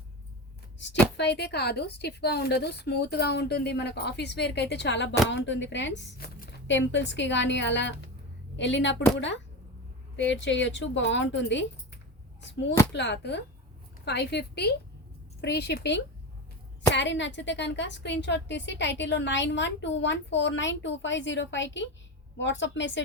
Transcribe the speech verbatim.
Stiff అయితే కాదు, స్టిఫ్గా ఉండదు, స్మూత్గా ఉంటుంది. మనకు ఆఫీస్ వేర్కి అయితే చాలా బాగుంటుంది ఫ్రెండ్స్. టెంపుల్స్కి కానీ అలా వెళ్ళినప్పుడు కూడా వేర్ చేయొచ్చు, బాగుంటుంది. Smooth cloth. Five fifty free shipping. Sari నచ్చితే కనుక స్క్రీన్ షాట్ తీసి టైటిల్లో nine one two one four nine two five zero ఫైవ్కి వాట్సాప్ మెసేజ్